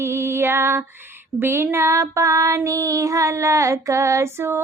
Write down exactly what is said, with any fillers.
बिना पानी हलक सो